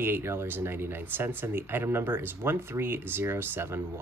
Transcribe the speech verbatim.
eight dollars and ninety-nine cents, and the item number is one three zero seven one.